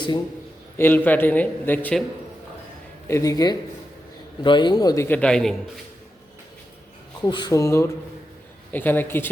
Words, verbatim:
এল প্যাটার্নে দেখছেন, এদিকে ড্রয়িং, ওদিকে ডাইনিং, খুব সুন্দর। এখানে কিচেন